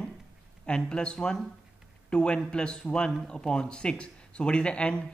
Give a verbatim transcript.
n plus one, two n plus one upon six. So what is the n?